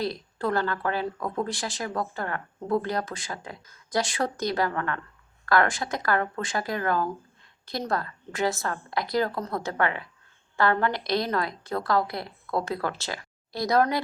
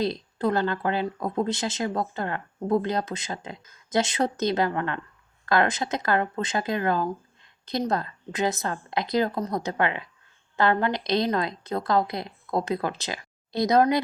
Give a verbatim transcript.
তুলনা করেন অপু বিশ্বাসের ভক্তরা বুবলি আপুর সাথে, যা সত্যিই বেমানান। কারোর সাথে কারো পোশাকের রং কিংবা ড্রেস আপ একই রকম হতে পারে, তার মানে এই নয় কেউ কাউকে কপি করছে। এই ধরনের